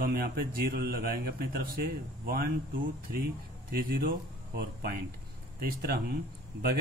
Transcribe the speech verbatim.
तो हम यहाँ पे जीरो लगाएंगे अपनी तरफ से, one two three three zero और पॉइंट। तो इस तरह हम बगैर